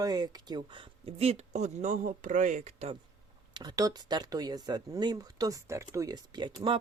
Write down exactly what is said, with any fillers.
проєктів від одного проєкту. Хто стартує з одним, хто стартує з п'ятьма